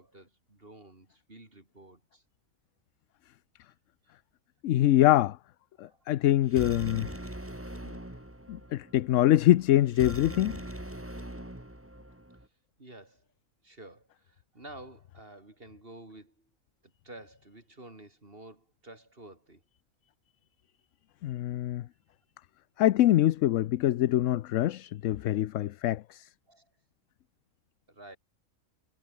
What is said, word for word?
helicopters, drones, field reports. Yeah, I think um, technology changed everything. Yes, sure. Now uh, we can go with the trust. Which one is more trustworthy? Mm, I think newspaper because they do not rush; they verify facts. Right.